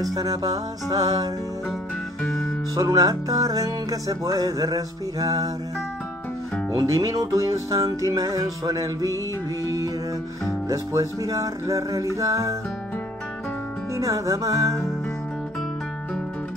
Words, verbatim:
Están a pasar, solo una tarde en que se puede respirar, un diminuto instante inmenso en el vivir, después mirar la realidad y nada más.